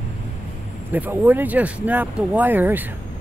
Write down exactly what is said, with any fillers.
If it would have just snapped the wires,